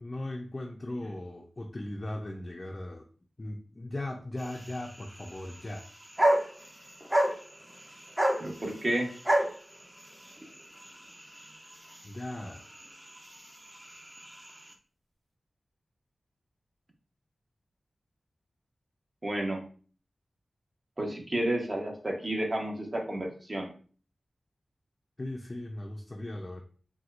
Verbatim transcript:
No Ujú. encuentro utilidad en llegar a mm, ya, ya, ya, por favor, ya. ¿Pero por qué? Ya. Bueno, pues si quieres, hasta aquí dejamos esta conversación. Sí, sí, me gustaría, la verdad.